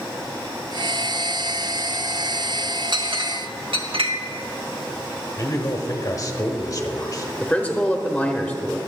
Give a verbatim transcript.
Maybe they'll think I stole this horse. The principal of the miners' pool.